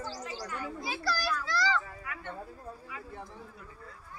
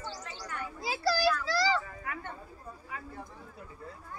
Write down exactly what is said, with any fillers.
देखो इसको